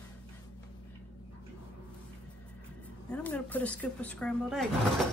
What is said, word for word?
And I'm going to put a scoop of scrambled egg.